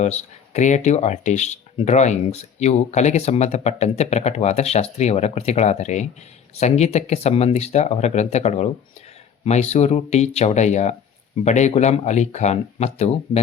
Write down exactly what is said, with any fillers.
creative artist, drawings ಇವು ಕಲೆಗೆ ಸಂಬಂಧಪಟ್ಟಂತೆ ಪ್ರಕಟವಾದ ಶಾಸ್ತ್ರಿಯವರ ಕೃತಿಗಳಾದರೆ, ಸಂಗೀತಕ್ಕೆ ಸಂಬಂಧಿಸಿದ ಅವರ ಗ್ರಂಥಗಳು ಮೈಸೂರು ಟಿ ಚೌಡಯ್ಯ, ಬಡೆ ಗುಲಾಂ ಅಲಿ ಖಾನ್ ಮತ್ತು